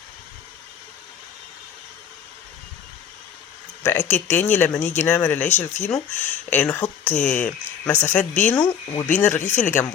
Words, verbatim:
باكد تاني لما نيجي نعمل العيش الفينو نحط مسافات بينه وبين الرغيف اللي جنبه.